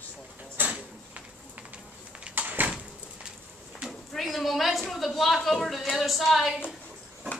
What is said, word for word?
Bring the momentum of the block over to the other side.